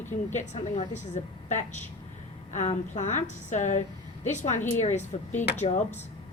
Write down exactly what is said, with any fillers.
You can get something like this as a batch um, plant. So this one here is for big jobs.